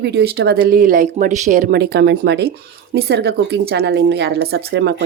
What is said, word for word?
Video ಇಷ್ಟವಾದಲ್ಲಿ like ಮಾಡಿ, share ಮಾಡಿ, ಕಮೆಂಟ್ ಮಾಡಿ. ನಿಸರ್ಗ ಕುಕಿಂಗ್ ಚಾನಲ್ ಇನ್ನು ಯಾರೆಲ್ಲ ಸಬ್ಸ್ಕ್ರೈಬ್ ಮಾಡ್ಕೊಂಡು